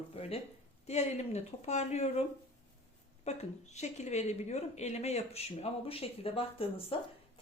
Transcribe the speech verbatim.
böyle. Diğer elimle toparlıyorum. Bakın şekil verebiliyorum. Elime yapışmıyor. Ama bu şekilde baktığınızda